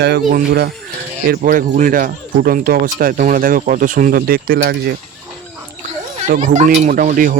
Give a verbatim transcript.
যাই হোক বন্ধুরা, এরপরে ঘুগনিটা ফুটন্ত অবস্থায় তোমরা দেখো কত সুন্দর দেখতে লাগছে। তো ঘুগনি মোটামুটি